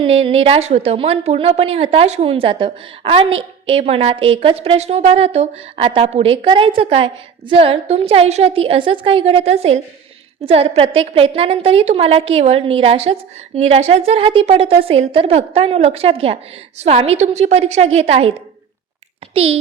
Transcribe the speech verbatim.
नि निराश होतं, मन पूर्णपणे हताश होऊन जातं आणि ए मनात एकच प्रश्न उभा राहतो, आता पुढे करायचं काय? जर तुमच्या आयुष्यातही असंच काही घडत असेल, जर प्रत्येक प्रयत्नानंतरही तुम्हाला केवळ निराशच निराशाच जर हाती पडत असेल, तर भक्तांनो लक्षात घ्या, स्वामी तुमची परीक्षा घेत आहेत. ती